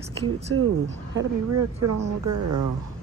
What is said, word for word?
It's cute too. Had to be real cute on a little girl.